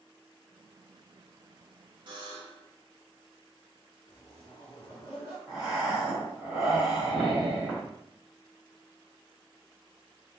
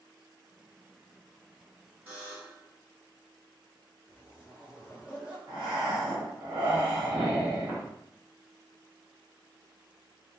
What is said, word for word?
(no speech)